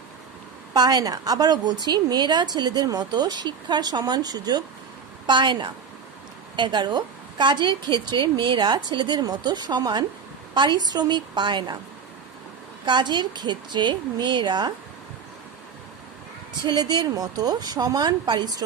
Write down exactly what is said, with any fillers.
পায় না। আবারও বলছি, মেয়েরা ছেলেদের মতো শিক্ষার সমান সুযোগ পায় না। এগারো, কাজের ক্ষেত্রে মেয়েরা ছেলেদের মতো সমান পারিশ্রমিক পায় না। কাজের ক্ষেত্রে মেয়েরা ছেলেদের মতো সমান পারিশ্রমিক